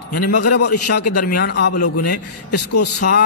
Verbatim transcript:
यानी मगरिब और इशा के दरमियान आप लोगों ने इसको साफ